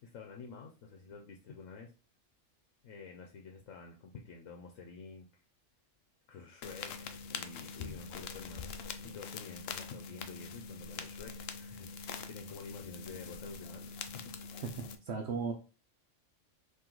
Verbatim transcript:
estaban animados, no sé si los viste alguna vez. Eh, no sé, ellos estaban compitiendo Monster inc, Cruz Shrek y, y unos cuantos más. Y todos tenían como aplaudiendo y eso, y cuando ganó Shrek, tenían como animaciones de derrota a los demás. Estaba como